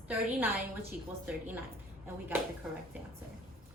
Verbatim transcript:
thirty-nine, which equals thirty-nine. And we got the correct answer.